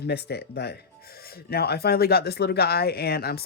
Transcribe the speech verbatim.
missed it. But now I finally got this little guy, and I'm